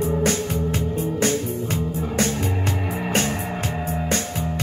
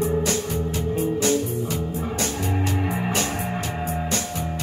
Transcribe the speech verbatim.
(no speech)